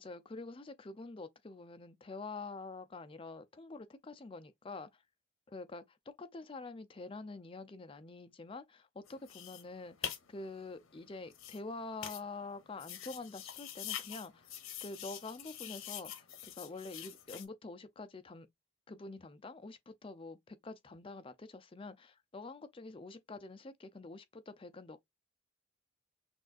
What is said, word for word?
맞아요. 그리고 사실 그분도 어떻게 보면은 대화가 아니라 통보를 택하신 거니까 그러니까 똑같은 사람이 되라는 이야기는 아니지만 어떻게 보면은 그 이제 대화가 안 통한다 싶을 때는 그냥 그 너가 한 부분에서 그러니까 원래 일 영 부터 오십 까지 담 그분이 담당 오십 부터 뭐 백 까지 담당을 맡으셨으면 "너가 한 것 중에서 오십 까지는 쓸게. 근데 오십 부터 백은 너"